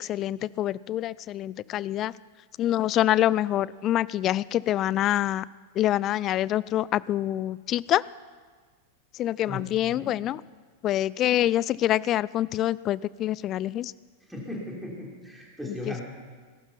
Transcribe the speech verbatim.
excelente cobertura, excelente calidad. No son a lo mejor maquillajes que te van a, le van a dañar el rostro a tu chica, sino que más bien, bueno, puede que ella se quiera quedar contigo después de que les regales eso. Pues sí, ojalá.